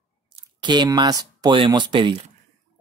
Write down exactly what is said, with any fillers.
¿Qué más podemos pedir?